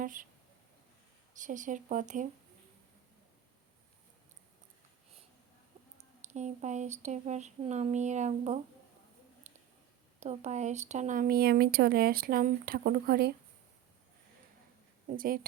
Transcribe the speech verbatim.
শেষের পথে। এই পায়েসটা এবার নামিয়ে রাখবো। তো পায়েসটা নামিয়ে আমি চলে আসলাম ঠাকুর ঘরে। যে